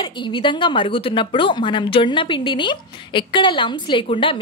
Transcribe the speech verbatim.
ఈ విధంగా మరుగుతున్నప్పుడు మనం జొన్న పిండిని ఎక్కడ లంప్స్ లేకుండా